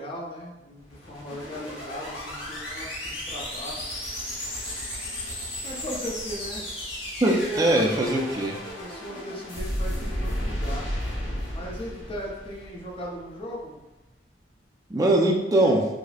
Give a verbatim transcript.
Legal, né? De forma legalizada, sem ter tratar. Mas fazer o quê, né? É, fazer o quê? O seu crescimento vai ter que ajudar. Mas ele tem jogado no jogo? Mano, então.